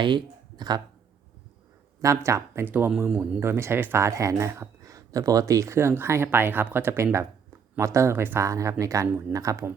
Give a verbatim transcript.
นะครับด้ามจับเป็นตัวมือหมุนโดยไม่ใช้ไฟฟ้าแทนนะครับโดยปกติเครื่องให้ไปครับก็จะเป็นแบบมอเตอร์ไฟฟ้านะครับในการหมุนนะครับผม